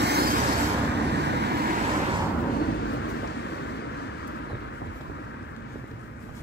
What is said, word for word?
(no speech)